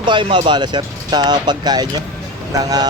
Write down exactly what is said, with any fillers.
Ba kayo mabala, sir, sa pagkain nyo ng uh,